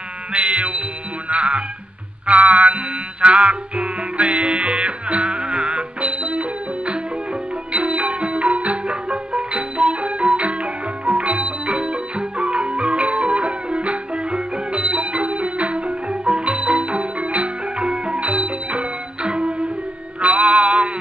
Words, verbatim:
นิวนางคันชักเต